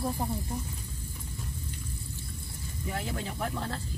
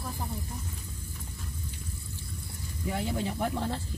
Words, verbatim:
Gosong itu. Ya, ya banyak banget makan nasi.